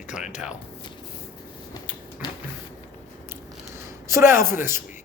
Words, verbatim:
You couldn't tell. So now for this week.